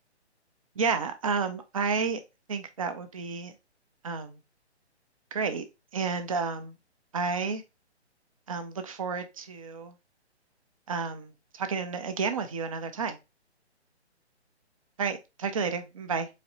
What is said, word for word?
Yeah, um, I think that would be um, great. And um, I um, look forward to um, talking again with you another time. All right, talk to you later. Bye.